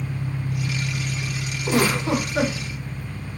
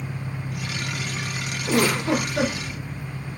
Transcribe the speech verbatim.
(no speech)